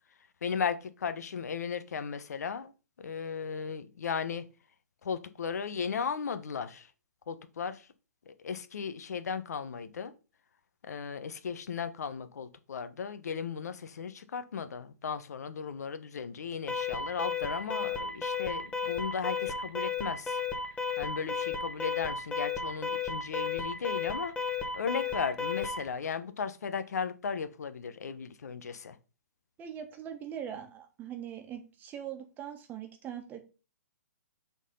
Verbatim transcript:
Benim erkek kardeşim evlenirken mesela, eee, yani, koltukları yeni almadılar. Koltuklar e eski şeyden kalmaydı, eee, eski eşinden kalma koltuklardı. Gelin buna sesini çıkartmadı. Daha sonra durumları düzelince yeni eşyalar aldılar ama, işte, bunu da herkes kabul etmez. Yani, böyle bir şeyi kabul eder misin? Gerçi onun ikinci evliliği değil ama örnek verdim mesela. Yani, bu tarz fedakârlıklar yapılabilir evlilik öncesi. Ya, yapılabilir. A hani, eee, şey olduktan sonra iki taraf da